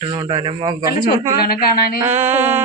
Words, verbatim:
കാണാന്